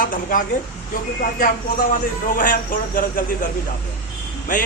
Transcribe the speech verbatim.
धमका के, क्योंकि ताकि हम पौधा वाले लोग हैं, हम थोड़ा जरा जल्दी घर भी जाते हैं। मैं ये